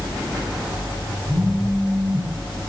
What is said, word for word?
(no speech)